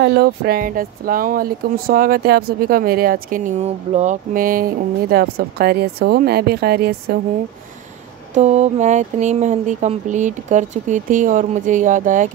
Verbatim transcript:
Hello friend, अस्सलाम वालेकुम। स्वागत है आप सभी का मेरे आज के न्यू ब्लॉग में। उम्मीद है आप सब खैरियत से हो, मैं भी खैरियत से हूँ। तो मैं इतनी मेहंदी कंप्लीट कर चुकी थी और मुझे याद आया कि